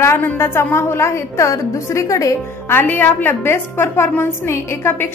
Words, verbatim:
आनंदाचा माहोल आहे, तर दुसरीकडे आलिया आपल्या बेस्ट परफॉर्मन्सने एकापेक्षा